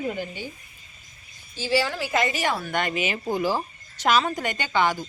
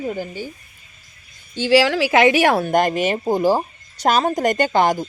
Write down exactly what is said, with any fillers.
చూడండి, ఇవేమైనా మీకు ఐడియా ఉందా? ఇవేం పూలో? చామంతులు అయితే కాదు.